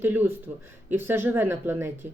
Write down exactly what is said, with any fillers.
людство і все живе на планеті.